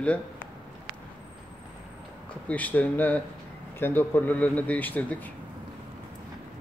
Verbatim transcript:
Kapı işlerine kendi hoparlörlerini değiştirdik.